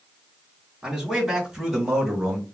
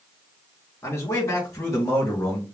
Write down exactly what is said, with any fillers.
On his way back through the motor room,